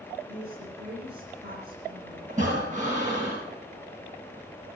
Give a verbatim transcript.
is the greatest task in the world.